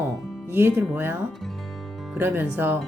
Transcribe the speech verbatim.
어, 이 애들 뭐야? 그러면서